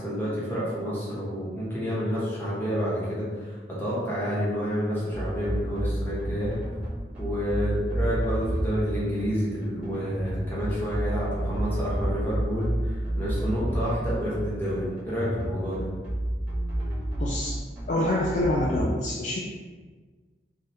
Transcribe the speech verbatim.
مثلًا دلوقتي فرق في مصر وممكن يعمل لنفسه شعبية بعد كده، أتوقع يعني إن هو يعمل لنفسه شعبية من أول السنة الجاية. وإيه رأيك برضه في الدوري الإنجليزي دل وكمان شوية هيلعب محمد صلاح مع ليفربول، ناقص له نقطة واحدة وياخد الدوري، إيه رأيك في الموضوع ده؟ بُص، أول حاجة نتكلم عن الراوندز ماشي؟